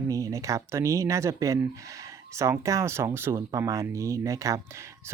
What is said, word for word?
นี้นะครับตัวนี้น่าจะเป็นสองเก้าสองศูนย์ประมาณนี้นะครับ